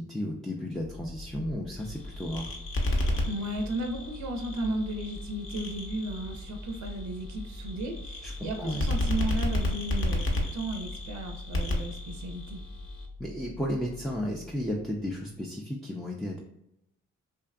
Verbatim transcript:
au début de la transition ou ça, c'est plutôt rare? Ouais, t'en as beaucoup qui ressentent un manque de légitimité au début, hein, surtout face à des équipes soudées. Je Et après, comprends, ce ouais. sentiment-là va venir avec du temps et l'expérience dans la nouvelle spécialité. Mais et pour les médecins, est-ce qu'il y a peut-être des choses spécifiques qui vont aider à